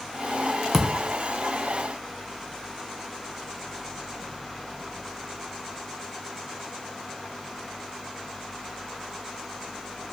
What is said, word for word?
(no speech)